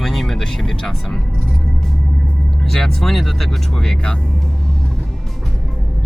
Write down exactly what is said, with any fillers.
dzwonimy do siebie czasem, że ja dzwonię do tego człowieka